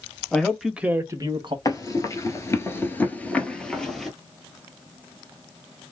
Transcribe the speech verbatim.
I hope you care to be recalled.